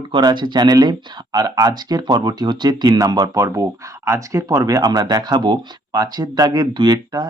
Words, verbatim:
করা আছে চ্যানেলে। আর আজকের পর্বটি হচ্ছে তিন নম্বর পর্ব। আজকের পর্বে আমরা দেখাবো পাঁচের দাগের দুয়েরটা